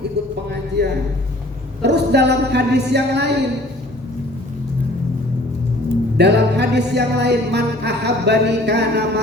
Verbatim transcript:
ikut pengajian. Terus dalam hadis yang lain, dalam hadis yang lain, man ahabbani kana